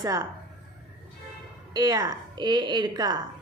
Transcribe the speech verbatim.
सा, ए आ ए एड़का।